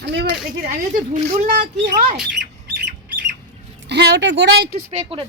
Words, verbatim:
আমি এবার দেখি, আমি হচ্ছে ঢুন্ডুল না কি হয়, হ্যাঁ ওটা গোড়া একটু স্প্রে করে